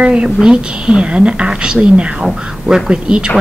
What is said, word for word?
we can actually now work with each one